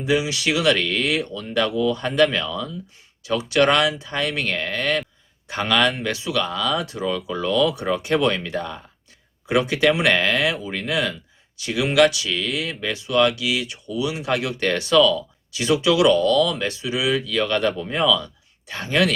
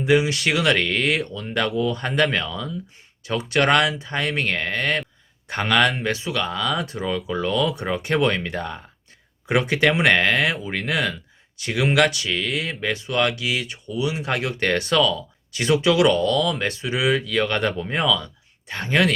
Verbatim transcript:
등 시그널이 온다고 한다면 적절한 타이밍에 강한 매수가 들어올 걸로 그렇게 보입니다. 그렇기 때문에 우리는 지금같이 매수하기 좋은 가격대에서 지속적으로 매수를 이어가다 보면 당연히